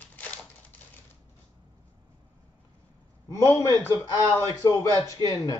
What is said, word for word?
Moment of Alex Ovechkin.